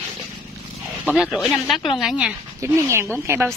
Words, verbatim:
Bông lát rưỡi năm tấc luôn cả nhà, chín mươi ngàn bốn cây bao